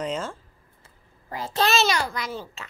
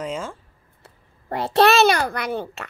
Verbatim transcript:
뭐야? 왜 태어나니까?